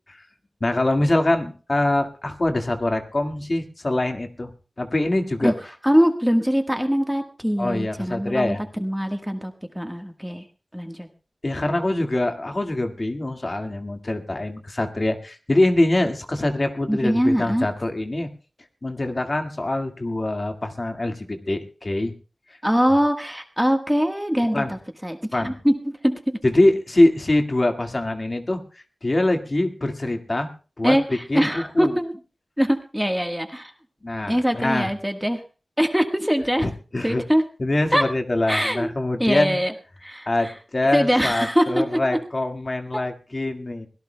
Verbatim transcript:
Nah, kalau misalkan uh, aku ada satu rekom sih selain itu. Tapi ini juga. Eh, kamu belum ceritain yang tadi. Oh iya, jangan melompat ya? Dan mengalihkan topik. Ah, Oke, lanjut. Ya karena aku juga aku juga bingung soalnya mau ceritain Kesatria. Jadi intinya Kesatria Putri intinya, dan Bintang Jatuh ini menceritakan soal dua pasangan L G B T gay. Oh, oke, okay. ganti bukan, topik saja. Bukan. Jadi si si dua pasangan ini tuh dia lagi bercerita buat eh. bikin buku. Ya ya ya. Nah, yang satunya nah. aja deh. sudah, sudah. Ini seperti itulah. Nah, kemudian ya, ya, ya. ada sudah. satu rekomen lagi nih.